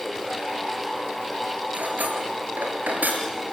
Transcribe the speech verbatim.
(no speech)